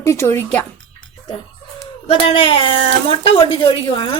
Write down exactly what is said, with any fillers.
പൊട്ടിച്ചൊഴിക്കാം. ഇപ്പൊ തന്നെ മുട്ട പൊട്ടിച്ചൊഴിക്കുവാണ്.